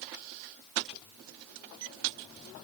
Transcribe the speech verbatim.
(no speech)